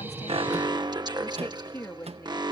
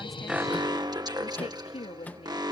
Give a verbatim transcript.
Take care with me.